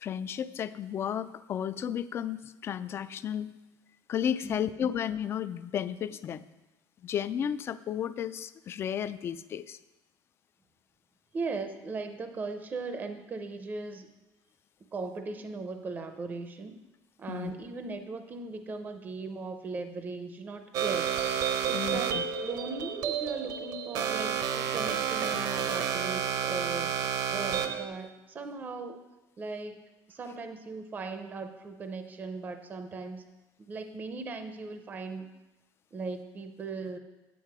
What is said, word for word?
Friendships at work also becomes transactional. Colleagues help you when you know it benefits them. Genuine support is rare these days. Yes, like the culture encourages competition over collaboration, and even networking become a game of leverage, not care. It felt lonely if you are looking for like true connection in a corporate uh, world, but somehow like sometimes you find a true connection, but sometimes like many times you will find like people